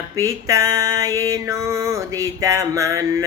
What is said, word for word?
પિતાએ નો દીધા માન